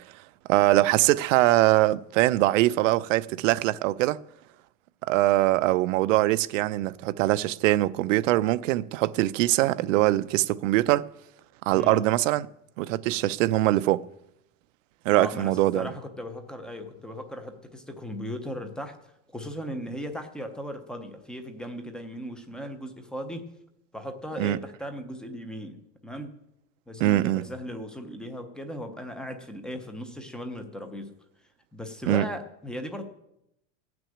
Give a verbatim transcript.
آه لو حسيتها فاهم ضعيفة بقى وخايف تتلخلخ او كده، آه او موضوع ريسك يعني انك تحط عليها شاشتين والكمبيوتر، ممكن تحط الكيسة اللي هو كيسة الكمبيوتر على الارض امم. مثلا، وتحط الشاشتين هما اللي فوق. ايه رأيك اه، في ما انا الموضوع ده؟ الصراحه كنت بفكر، ايوه كنت بفكر احط كيسه الكمبيوتر تحت، خصوصا ان هي تحت يعتبر فاضيه، في في الجنب كده يمين وشمال جزء فاضي، فاحطها ايه امم. تحتها من الجزء اليمين، تمام، بحيث انها تبقى امم. سهل الوصول اليها وكده، وابقى انا قاعد في الايه في النص الشمال من الترابيزه. بس امم. بقى هي دي برضه